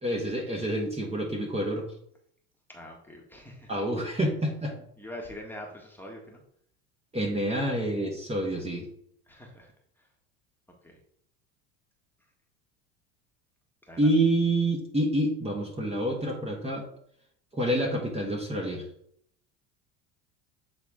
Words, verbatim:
Ese, ese es el símbolo químico del oro. Ah, ok, ok. A U. Yo iba a decir Na, pero eso es sodio, ¿que no? Na es sodio, sí. Ok, adelante. Y, y, y vamos con la otra por acá. ¿Cuál es la capital de Australia?